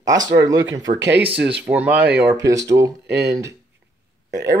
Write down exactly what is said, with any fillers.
I started looking for cases for my A R pistol, and every